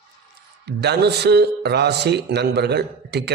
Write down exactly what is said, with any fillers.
தனுசு ராசி நண்பர்கள் டிக்கெட்